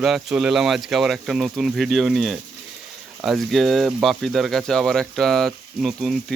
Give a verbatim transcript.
আমরা চলে এলাম আজকে আবার একটা নতুন ভিডিও নিয়ে। আজকে বাপিদার কাছে আবার একটা নতুন